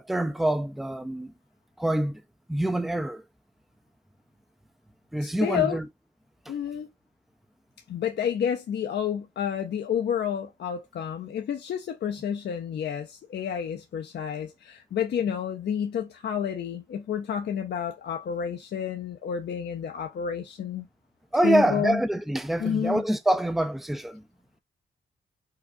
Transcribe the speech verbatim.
term called um, coined human error because human Well, there, mm, but I guess the o- uh, the overall outcome, if it's just a precision, yes, A I is precise. But you know, the totality, if we're talking about operation or being in the operation oh yeah, table. definitely, definitely. I was just talking about precision.